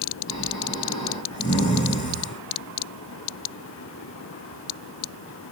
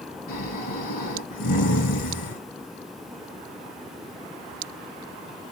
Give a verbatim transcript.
(no speech)